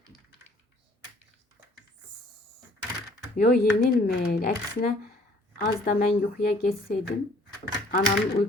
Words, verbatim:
Yo, yenilmir. Əksinə az da mən yuxuya getsəydim, anamın